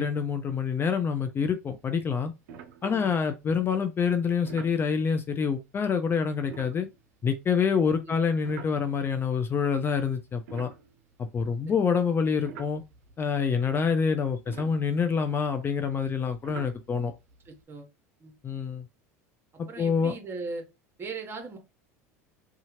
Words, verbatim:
ரெண்டு, மூன்று மணி நேரம் நமக்கு இருக்கும். படிக்கலாம். ஆனா, பெரும்பாலும் பேருந்துலயும் சரி, ரயில்லயும் சரி உட்கார கூட இடம் கிடைக்காது. நிக்கவே ஒரு கால்ல நின்னுட்டு வர மாரியான ஒரு சூழல் தான் இருந்துச்சு அப்பலாம். அப்போ ரொம்ப உடம்பு வலி இருக்கும். அ என்னடா இது நம்ம பேசாம நின்னுடலாமா? அப்படிங்கிற மாதிரிலாம் கூட எனக்கு தோணும். அச்சச்சோ! ம். ம். அப்போ அப்புறம் எப்படி இது வேற ஏதாவது